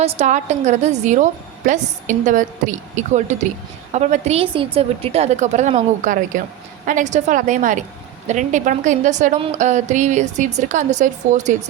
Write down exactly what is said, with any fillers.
ஸ்டார்ட்டுங்கிறது zero plus இந்த three equal to three. அப்புறமா three சீட்ஸை விட்டுட்டு அதுக்கப்புறம் நம்ம அவங்க உட்கார வைக்கணும். அண்ட் நெக்ஸ்ட் ஆஃப் ஆல் அதே மாதிரி ரெண்டு இப்போ நமக்கு இந்த சைடும் த்ரீ சீட்ஸ் இருக்குது, அந்த சைடு ஃபோர் சீட்ஸ்.